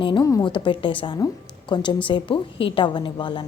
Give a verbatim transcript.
నేను మూత పెట్టేశాను కొంచెం సేపు హీట్ అవ్వనివ్వాలని.